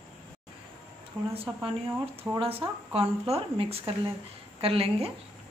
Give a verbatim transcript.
थोड़ा सा पानी और थोड़ा सा कॉर्नफ्लोर मिक्स कर ले कर लेंगे।